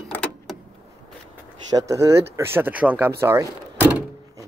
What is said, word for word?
Shut the hood, or shut the trunk, I'm sorry. And